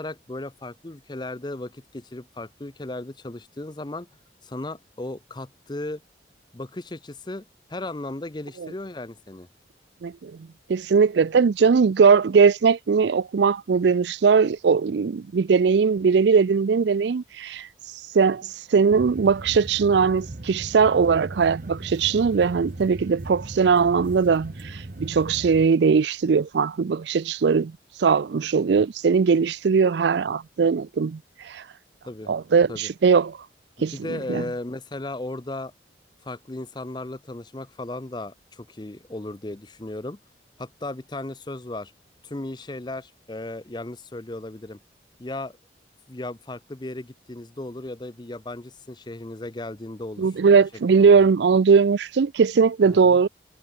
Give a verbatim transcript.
olarak böyle farklı ülkelerde vakit geçirip farklı ülkelerde çalıştığın zaman sana o kattığı bakış açısı her anlamda geliştiriyor yani seni. Kesinlikle. Kesinlikle. Tabii canım gör- gezmek mi, okumak mı demişler. O, bir deneyim, birebir edindiğin deneyim sen- senin bakış açını hani kişisel olarak hayat bakış açını ve hani tabii ki de profesyonel anlamda da birçok şeyi değiştiriyor. Farklı bakış açıları sağlamış oluyor. Seni geliştiriyor her attığın adım. Tabii, Orada tabii. şüphe yok. Bir de Kesinlikle. e, mesela orada farklı insanlarla tanışmak falan da çok iyi olur diye düşünüyorum. Hatta bir tane söz var. Tüm iyi şeyler e, yanlış söylüyor olabilirim. Ya ya farklı bir yere gittiğinizde olur ya da bir yabancı sizin şehrinize geldiğinde olur Evet, şeklinde. biliyorum, onu duymuştum. Kesinlikle Hı hı. doğru.